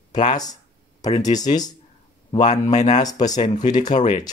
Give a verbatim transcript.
plus parenthesis one minus percent critical rate